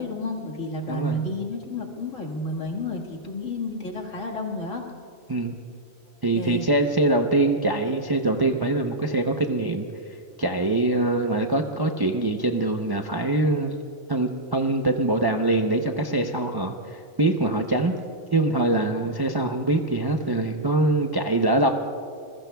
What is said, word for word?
đúng không? Bởi vì là Đúng đoàn rồi. mình đi nói chung là cũng phải mười mấy người thì tôi nghĩ như thế là khá là đông rồi á. Ừ. thì thì Ok. xe xe đầu tiên chạy xe đầu tiên phải là một cái xe có kinh nghiệm chạy, ờ, mà có có chuyện gì trên đường là phải thông thông tin bộ đàm liền để cho các xe sau họ biết mà họ tránh, chứ không thôi là xe sau không biết gì hết rồi có chạy lỡ đâu.